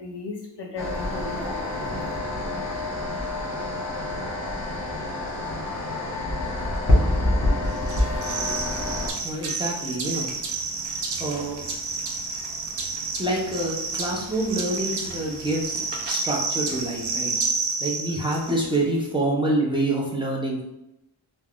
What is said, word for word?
released predator to attack. Well, exactly, you know. Uh, like uh, classroom learning uh, gives structure to life, right? Like we have this very formal way of learning,